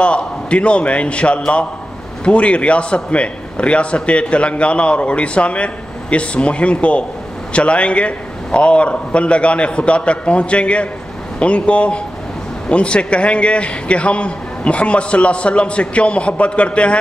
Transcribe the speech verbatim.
दिनों में इंशाअल्लाह पूरी रियासत में, रियासत तेलंगाना और उड़ीसा में इस मुहिम को चलाएंगे और बंदगाने खुदा तक पहुँचेंगे। उनको उनसे कहेंगे कि हम मोहम्मद सल्लल्लाहु अलैहि वसल्लम से क्यों मोहब्बत करते हैं।